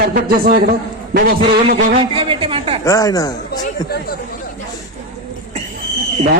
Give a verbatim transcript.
ఏర్పాటు చేస్తాం ఇక్కడ బాబు ఒకసారి ఏమో పోగా ఆయన